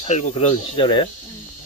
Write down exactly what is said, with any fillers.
팔고 그런 시절에